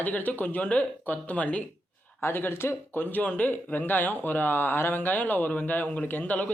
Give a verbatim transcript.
அதுக்கடுத்து கொஞ்சோண்டு கொத்தமல்லி, அதுக்கடுத்து கொஞ்சோண்டு வெங்காயம், ஒரு அரை வெங்காயம் இல்லை ஒரு வெங்காயம் உங்களுக்கு எந்த அளவுக்கு